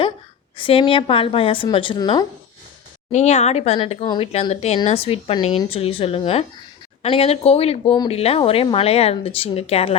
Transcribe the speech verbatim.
சேமியா பால் பாயாசம் வச்சுருந்தோம். நீங்கள் ஆடி பதினெட்டுக்கு உங்கள் வீட்டில் வந்துட்டு என்ன ஸ்வீட் பண்ணிங்கன்னு சொல்லி சொல்லுங்கள். அன்றைக்கி வந்து கோவிலுக்கு போக முடியல, ஒரே மழையாக இருந்துச்சு இங்கே கேரளா.